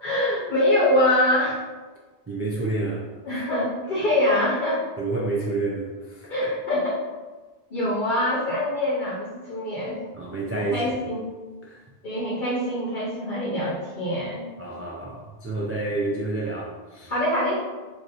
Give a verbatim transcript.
没有啊。你没初恋啊？对呀。怎么会没初恋呢？有啊，是暗恋呐、不是初恋。啊，没在很一起。开心。对，很开心，很开心和你聊天。好好好，之后再有机会再聊。好的，好的。